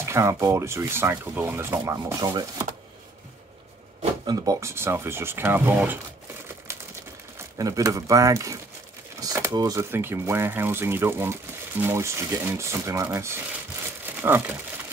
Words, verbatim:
cardboard, it's recyclable and there's not that much of it. And the box itself is just cardboard. In a bit of a bag. I suppose I think in warehousing you don't want moisture getting into something like this. Okay,